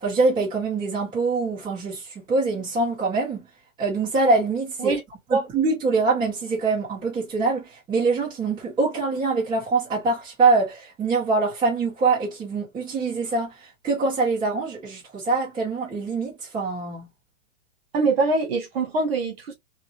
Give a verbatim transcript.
Enfin, je veux dire, ils payent quand même des impôts, ou enfin, je suppose, et il me semble quand même. Euh, donc ça, à la limite, Oui, c'est je un peu comprends. plus tolérable, même si c'est quand même un peu questionnable. Mais les gens qui n'ont plus aucun lien avec la France, à part, je sais pas, euh, venir voir leur famille ou quoi, et qui vont utiliser ça que quand ça les arrange, je trouve ça tellement limite. Enfin, Ah, mais pareil, et je comprends qu'il y ait tout.